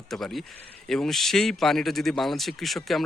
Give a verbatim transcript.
করতে পারি এবং সেই পানিটা যদি বাংলাদেশের কৃষককে আমরা